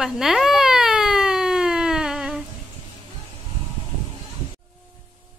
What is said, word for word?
Nah.